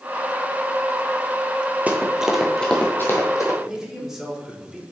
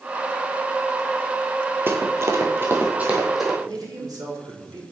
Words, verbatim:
He himself couldn't beat